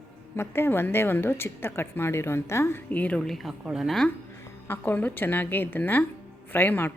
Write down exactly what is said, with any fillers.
ಮತ್ತು ಒಂದೇ ಒಂದು ಚಿಕ್ಕ ಕಟ್ ಮಾಡಿರೋಂಥ ಈರುಳ್ಳಿ ಹಾಕ್ಕೊಳ್ಳೋಣ. ಹಾಕ್ಕೊಂಡು ಚೆನ್ನಾಗಿ ಇದನ್ನು ಫ್ರೈ ಮಾಡಿ